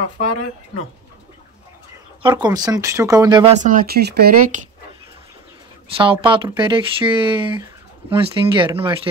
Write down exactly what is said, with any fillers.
afară, nu. Oricum, sunt, știu că undeva sunt la cinci perechi sau patru perechi și un stingher, nu mai știu